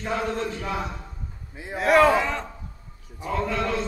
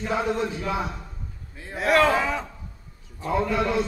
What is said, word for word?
其他的问题吗？没有。好，那都。